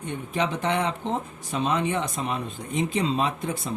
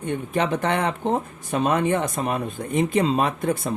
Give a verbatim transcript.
क्या बताया आपको, समान या असमान हो सकता है, इनके मात्रक समान।